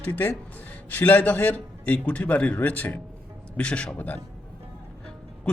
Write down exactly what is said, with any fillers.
টিতে শিলাইদহের এই কুঠিবাড়ির রয়েছে বিশেষ অবদান।